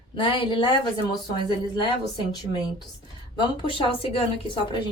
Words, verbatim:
né? Ele leva as emoções, ele leva os sentimentos. Vamos puxar o cigano aqui só pra gente